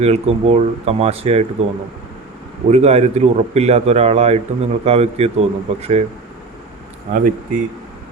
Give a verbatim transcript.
കേൾക്കുമ്പോൾ തമാശയായിട്ട് തോന്നും. ഒരു കാര്യത്തിൽ ഉറപ്പില്ലാത്ത ഒരാളായിട്ടും നിങ്ങൾക്ക് ആ വ്യക്തിയെ തോന്നും. പക്ഷേ ആ വ്യക്തി